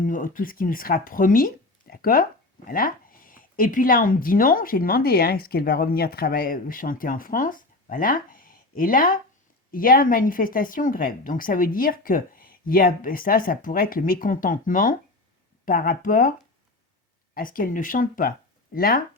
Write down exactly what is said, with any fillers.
tout ce qui nous sera promis, d'accord? Voilà. Et puis là, on me dit non, j'ai demandé, hein, est-ce qu'elle va revenir travailler, chanter en France? Voilà. Et là, il y a manifestation grève. Donc, ça veut dire que il y a, ça, ça pourrait être le mécontentement par rapport à ce qu'elle ne chante pas. Là,